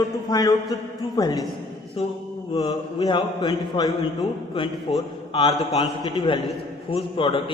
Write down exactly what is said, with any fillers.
to find out the two values. So uh, we have twenty-five into twenty-four are the consecutive values whose product